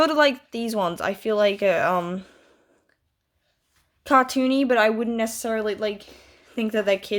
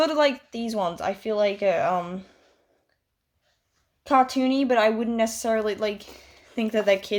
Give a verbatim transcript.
go to like these ones. I feel like uh, um cartoony, but I wouldn't necessarily like think that they're kids.